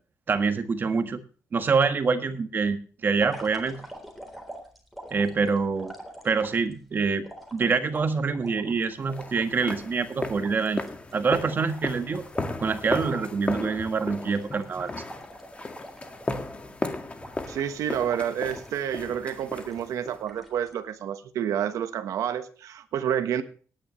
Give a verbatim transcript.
también se escucha mucho. No se baila igual que, que, que allá, obviamente, eh, pero, pero sí, eh, diría que todos esos ritmos, y, y es una festividad increíble, es mi época favorita del año. A todas las personas que les digo, con las que hablo, les recomiendo que vengan a Barranquilla por carnavales. Sí, sí, la verdad, este, yo creo que compartimos en esa parte, pues, lo que son las festividades de los carnavales, pues, porque aquí en